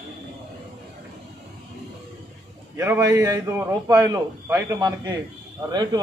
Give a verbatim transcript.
ఇరవై ఐదు రూపాయలు బయట మనకి రేటు